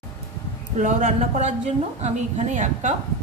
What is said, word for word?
পোলাও রান্না করার জন্য আমি এখানে এক কাপ